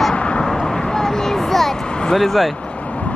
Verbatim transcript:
Залезать. Залезай.